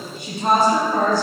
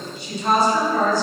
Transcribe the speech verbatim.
She tossed her cards